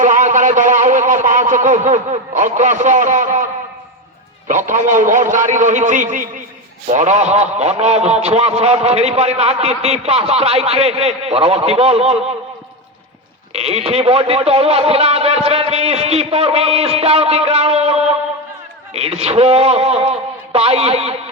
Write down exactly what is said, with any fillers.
आकारे दल आउ एक पांच को अग्रसर प्रथम ओभर जारी रही बड़ मन छुआ शॉट खेली पारि नांती दीपा स्ट्राइक रे परवर्ती बॉल एठी बॉडी तळुआ थिला batsman miss keeper miss down the ground it's four by